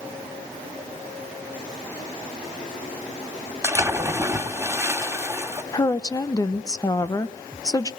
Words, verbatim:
Her attendants, however, suggested